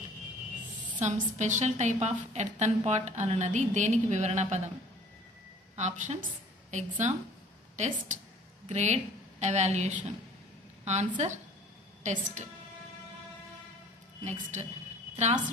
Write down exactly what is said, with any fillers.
Some special type of earthen pot అన్నది దేనికి వివరణ పదం? Options: exam, test, grade, evaluation. Answer: test. Next, త్రాస్